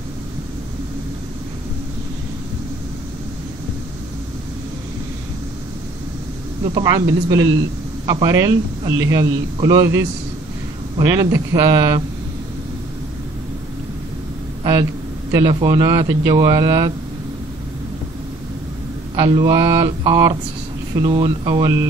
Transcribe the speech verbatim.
ده طبعا بالنسبة للاباريل اللي هي الكلوزيس. وهنا عندك آه التلفونات، الجوالات، الوال، ارتس، الفنون او